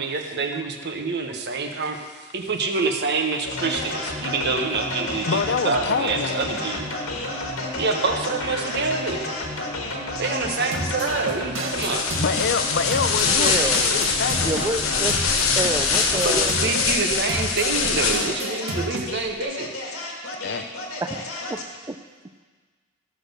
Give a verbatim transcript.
Yesterday he was putting you in the same com he put you in the same as Christians, even though you know you but that was Cass. Other dude. Yeah, both of them was together. They in the same side. But L but L was good. Yeah, what what's L what the but it be the same thing though. It should be the same thing.